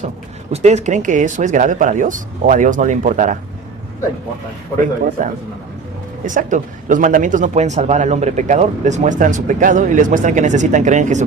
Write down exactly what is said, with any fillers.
¿Ustedes creen que eso es grave para Dios? ¿O a Dios no le importará? Le importa, por eso importa. Exacto. Los mandamientos no pueden salvar al hombre pecador. Les muestran su pecado y les muestran que necesitan creer en Jesucristo.